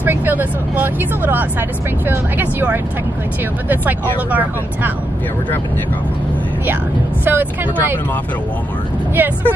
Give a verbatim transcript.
Springfield is, well, he's a little outside of Springfield. I guess you are technically too, but it's like yeah, all of our dropping, hometown. Yeah, we're dropping Nick off on the way. Yeah, so it's kind of like... We're dropping him off at a Walmart. Yes.